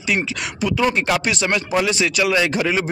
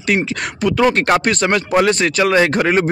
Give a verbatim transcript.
तीन पुत्रों के काफी समय पहले से चल रहे घरेलू